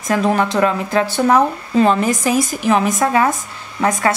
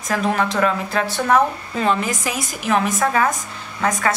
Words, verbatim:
sendo um natural e tradicional, um homem essência e um homem sagaz, mas